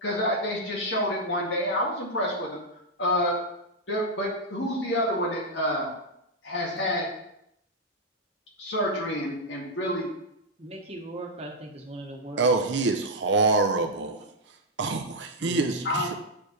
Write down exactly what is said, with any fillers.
because they just showed it one day. I was impressed with them. Uh, but who's the other one that uh, has had surgery and, and really? Mickey Rourke, I think, is one of the worst. Oh, he is horrible. Oh, he is. I'm,